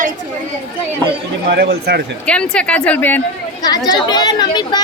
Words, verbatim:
મારે વલસાડ છે. કેમ છે કાજલબેન? કાજલબેન અમિતભાઈ